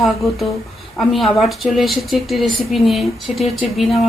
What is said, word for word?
স্বাগত। আমি আবার চলে এসেছি একটি রেসিপি নিয়ে, সেটি হচ্ছে বিনা